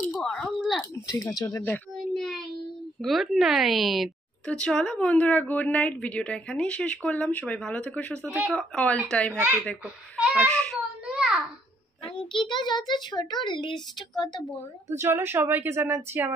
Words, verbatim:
গরম লাগে। ঠিক আছে ওদের দেখো। Good night. তো চলো বন্ধুরা, গুড নাইট। ভিডিওটা এখানেই শেষ করলাম। সবাই ভালো থেকো, সুস্থ থেকো, অল টাইম হ্যাপি থেকো। আর বন্ধুরা অঙ্কিতা যত ছোট লিস্ট কত বড়। তো চলো সবাইকে জানাচ্ছি আমার